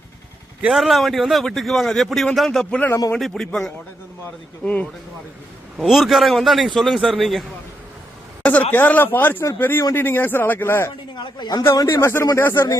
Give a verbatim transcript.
கேரளா வண்டி வந்தா விட்டுக்குவாங்க, அது எப்படி வந்தாலும் தப்பு இல்ல, நம்ம வண்டி பிடிப்பாங்க. ஊர்க்காரங்க வந்தா நீங்க சொல்லுங்க சார். நீங்க சார் கேரளா ஃபார்ச்சுனர் பெரிய வண்டி நீங்க ஏன் சார் அளக்கல? அந்த வண்டி மெஷர்மெண்ட் ஏன் சார் நீங்க